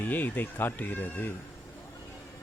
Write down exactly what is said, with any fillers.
இதை காட்டுகிறது.